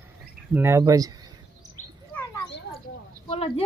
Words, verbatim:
ને બસ